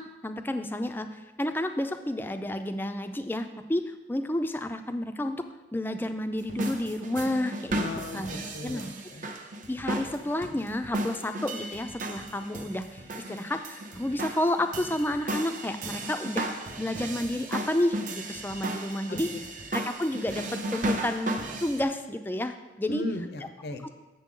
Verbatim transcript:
sampaikan misalnya, eee, "Anak-anak besok tidak ada agenda ngaji ya, tapi mungkin kamu bisa arahkan mereka untuk belajar mandiri dulu di rumah," kayak gitu kan. Dan nanti di hari setelahnya, H plus satu gitu ya, setelah kamu udah istirahat, kamu bisa follow up tuh sama anak-anak kayak mereka udah belajar mandiri apa nih gitu selama di rumah. Jadi mereka pun juga dapat tuntutan tugas gitu ya. Jadi Hmm, ya, nggak oke. fokus